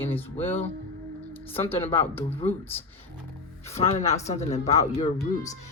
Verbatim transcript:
And as well, something about the roots, finding out something about your roots.